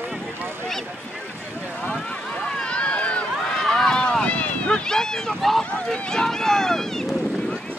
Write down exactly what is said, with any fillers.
You're taking the ball from each other!